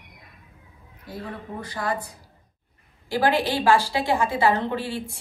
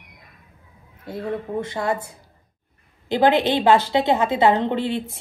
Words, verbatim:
এই হলো পুরো সাজ। এবারে এই বাঁশটাকে হাতে ধারণ করিয়ে দিচ্ছি।